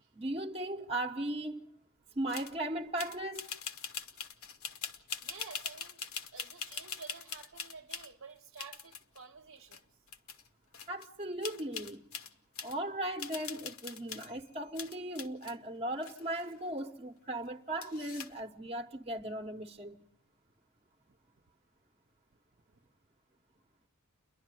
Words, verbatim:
Do you think are we smart climate partners? Yes, I mean, uh, the change doesn't happen in a day, but it starts with conversations. Absolutely. All right then, it was nice talking to you, and a lot of smiles goes through climate partners as we are together on a mission.